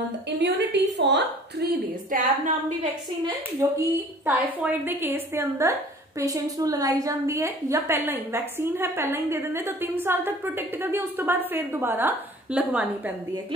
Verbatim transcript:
Immunity for three days tab नाम की vaccine है जो कि टाइफॉइड के केस के अंदर पेशेंट्स को लगाई जाती है या पहला ही वैक्सीन है पहला ही दे देंगे तो तीन साल तक प्रोटेक्ट करती है, उस तो बाद फिर दोबारा लगवानी पैंदी है।